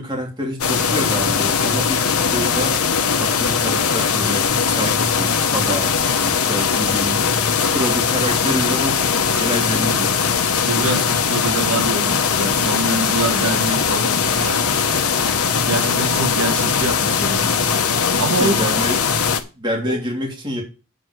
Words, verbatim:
Karakter hiç yapıyor galiba. Ama ilk videoda aklına karakter kullanmasına sağlıklı. Baba, sevdiğim, kurulu karakteriyle bu eğlenceli. Burada burada var mı? Oyuncular derneği falan. Gerçekten çok gerçekçi yapmış. Ama o derneğe, derneğe girmek için